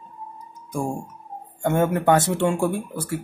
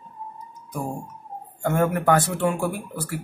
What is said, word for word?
तो अब मैं अपने पांचवें टोन को भी उसकी